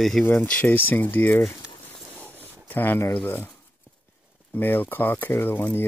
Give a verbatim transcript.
He went chasing deer. Tanner, the male cocker, the one you